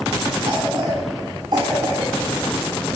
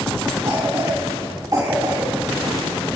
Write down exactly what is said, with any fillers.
(no speech)